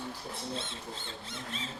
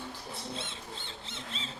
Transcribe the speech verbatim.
Terima kasih.